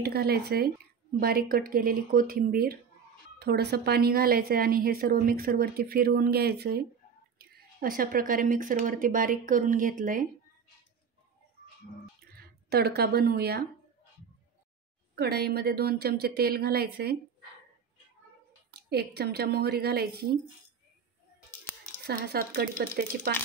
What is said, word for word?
मीठ घालायचं आहे, बारीक कट केलेली कोथिंबीर, थोडंसं पाणी घालायचं आहे आणि हे सर्व मिक्सरवरती फिरवून घ्यायचं आहे। अशा प्रकारे मिक्सरवरती बारीक करून घेतलं आहे। तडका बनवूया। कढईमध्ये दोन चमचे तेल घालायचे, एक चमचा मोहरी घालायची, सहा सात कढीपत्त्याची पाने